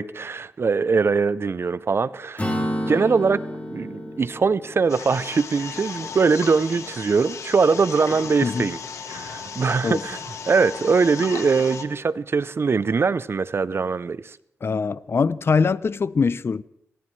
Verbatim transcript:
Era'ya dinliyorum falan. Genel olarak son iki senede fark ettiğim şey böyle bir döngü çiziyorum. Şu arada drum and bass'teyim. Evet, öyle bir e, gidişat içerisindeyim. Dinler misin mesela drum and bass? Aa, abi Tayland'da çok meşhur.